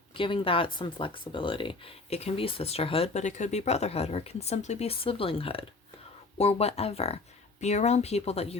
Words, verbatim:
giving that some flexibility. It can be sisterhood, but it could be brotherhood, or it can simply be siblinghood, or whatever. Be around people that you